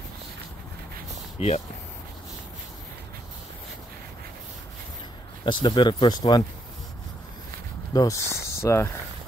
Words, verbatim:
Yep. That's the very first one. Those uh,